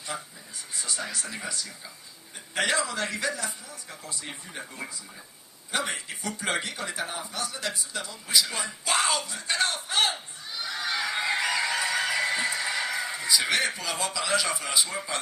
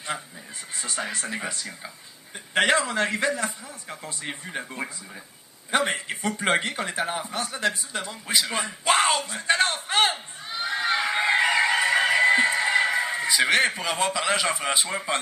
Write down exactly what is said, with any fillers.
Ah, mais ça, ça, ça, ça négocie encore. D'ailleurs, on arrivait de la France quand on s'est vu là-bas. Oui, c'est vrai. Non, mais il faut plugger qu'on est allé en France. Là, d'habitude, le monde... Oui, c'est vrai. Wow, vous êtes allé en France! C'est vrai, pour avoir parlé à Jean-François pendant